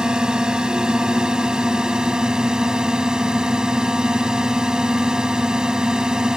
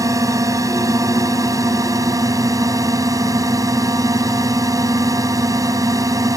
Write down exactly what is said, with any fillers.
(no speech)